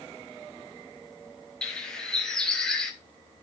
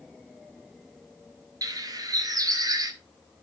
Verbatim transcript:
(no speech)